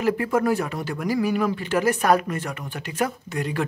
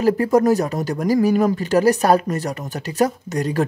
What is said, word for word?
ले paper noise हटाउँथ्यो भने minimum फिल्टरले salt noise हटाउँछ ठीक छ भेरी गुड